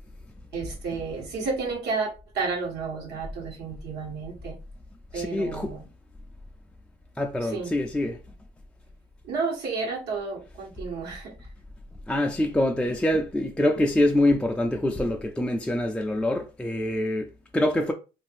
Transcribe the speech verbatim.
Este, sí se tienen que adaptar a los nuevos gatos, definitivamente. Pero... Sí, ju- ah, perdón, sí. sigue, sigue. No, sí, era todo, continúa. Ah, sí, como te decía, creo que sí es muy importante justo lo que tú mencionas del olor. Eh, creo que fue